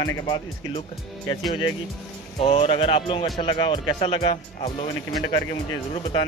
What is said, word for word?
आने के बाद इसकी लुक कैसी हो जाएगी। और अगर आप लोगों को अच्छा लगा और कैसा लगा आप लोगों ने कमेंट करके मुझे ज़रूर बताना।